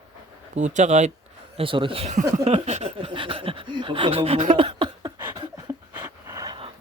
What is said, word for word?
Pucha kahit, ay sorry. Huwag ka magmura.